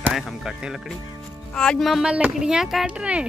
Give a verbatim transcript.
हम काटते हैं लकड़ी। आज मम्मा लकड़ियाँ काट रहे हैं।